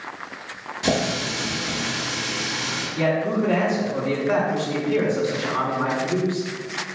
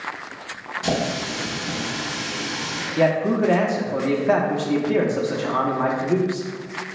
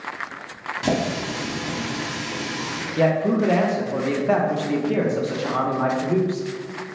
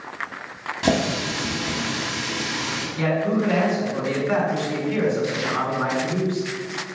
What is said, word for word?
Yet who could answer for the effect which the appearance of such an army might produce?